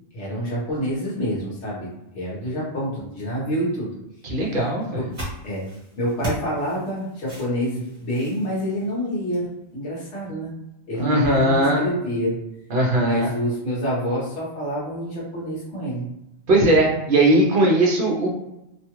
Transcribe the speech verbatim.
Eram japoneses mesmo, sabe? Vieram do Japão, tudo, de navio e tudo. Que Meu, legal, meu, velho. é, meu pai falava japonês bem, mas ele não lia. Engraçado, né? Ele não lia, não Aham, escrevia. Mas aham. os meus avós só falavam em japonês com ele. Pois é. E aí, com isso,